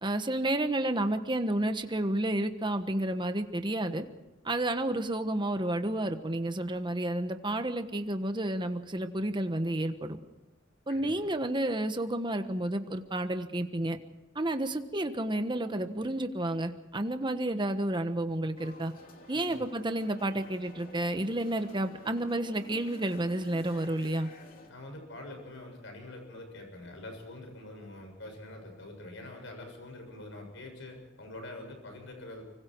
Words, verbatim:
அ சில நேரங்கள்ல நமக்கே அந்த உணர்ச்சிகள் உள்ள இருக்கா அப்படிங்கிற மாதிரி தெரியாது. அது ஆனா ஒரு சோகமா, ஒரு வடுவா இருக்கும். நீங்க சொல்ற மாரி. அது அந்த பாடல கேட்கும்போது நமக்கு சில புரிதல் வந்து ஏற்படும். இப்போ நீங்க வந்து சோகமா இருக்கும்போது ஒரு பாடல் கேட்பீங்க. ஆனா அத சுத்தி இருக்கவங்க எந்த அளவுக்கு அத புரிஞ்சுக்குவாங்க? அந்த மாதிரி ஏதாவது ஒரு அனுபவம் உங்களுக்கு இருக்கா? "ஏன் எப்ப பார்த்தாலும் இந்த பாட்ட கேட்டுட்டு இருக்க? இதுல என்ன இருக்கு?" அப் அந்த மாரி சில கேள்விகள் வந்து சில நேரம் வரும் இல்லையா? நான் வந்து பாடல் எப்பவுமே வந்து தனிமையில இருக்கும்போது கேட்பேங்க. எல்லாரும் சோர்ந்து இருக்கும்போது மு முக்காவாசி நேரம் அத தவிர்த்துருவேன். ஏன்னா வந்து எல்லாரும் சோர்ந்து இருக்கும்போது நம்ம பேச்சு அவங்களோட வந்து பகிர்ந்துக்கிறது